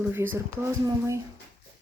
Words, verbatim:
Телевізор плазмовий.